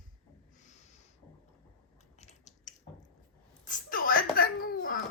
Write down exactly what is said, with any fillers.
Что это?